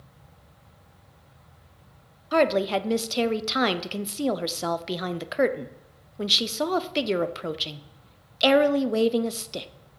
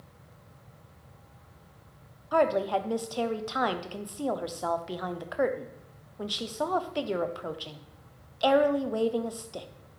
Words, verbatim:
Hardly had Miss Terry time to conceal herself behind the curtain when she saw a figure approaching, airily waving a stick,